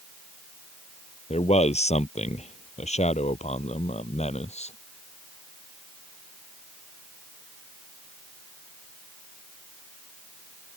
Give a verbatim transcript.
There was something, a shadow upon them, a menace.